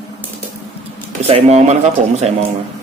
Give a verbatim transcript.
ใส่มองมานะครับผมใส่มองมา